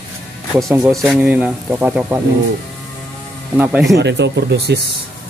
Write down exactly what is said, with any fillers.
gosong-gosong ini nah, coklat-coklat nih. Oh. Kenapa ini? Kemarin itu overdosis.